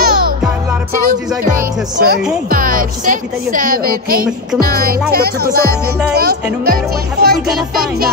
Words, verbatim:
Got a lot of apologies I got to say. Four, five, six, seven, eight, nine, ten, eleven, twelve, thirteen, fourteen, fifteen.